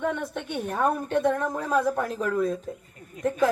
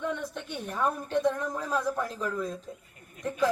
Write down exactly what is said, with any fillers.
नसतं की ह्या उमट्या धरणामुळे माझं पाणी गडूळ येते ते